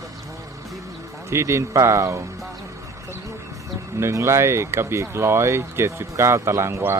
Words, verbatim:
ที่ดินเปล่าหนึ่งไร่กับอีกหนึ่งร้อยเจ็ดสิบเก้าตารางวา